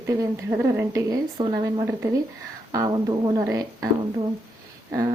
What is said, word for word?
ಅಂತ ಹೇಳಿದ್ರೆ ರೆಂಟಿಗೆ. ಸೊ ನಾವೇನು ಮಾಡಿರ್ತೀವಿ ಆ ಒಂದು ಓನರೇ ಆ ಒಂದು